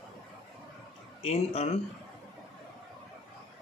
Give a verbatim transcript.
in an